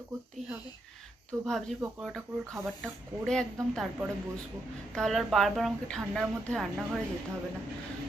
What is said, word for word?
করতেই হবে। তো ভাবছি পকোড়া টাকুড়োর খাবারটা করে একদম তারপরে বসবো, তাহলে আর বারবার আমাকে ঠান্ডার মধ্যে রান্নাঘরে যেতে হবে না।